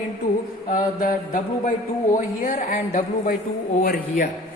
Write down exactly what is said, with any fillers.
into uh, the W by two over here and W by two over here.